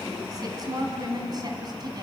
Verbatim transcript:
six more women steps together.